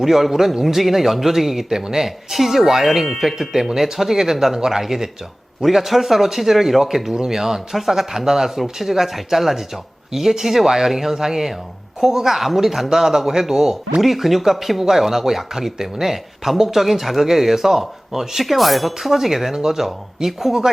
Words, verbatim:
우리 얼굴은 움직이는 연조직이기 때문에 치즈 와이어링 이펙트 때문에 처지게 된다는 걸 알게 됐죠. 우리가 철사로 치즈를 이렇게 누르면 철사가 단단할수록 치즈가 잘 잘라지죠. 이게 치즈 와이어링 현상이에요. 코어가 아무리 단단하다고 해도 우리 근육과 피부가 연하고 약하기 때문에 반복적인 자극에 의해서 쉽게 말해서 틀어지게 되는 거죠. 이 코어가